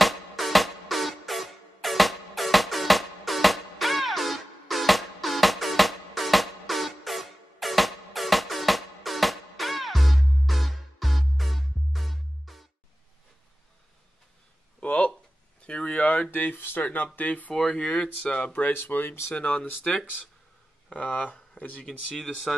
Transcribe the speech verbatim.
Well, here we are, day starting up day four here. It's uh, Bryce Williamson on the sticks. Uh, as you can see, the sun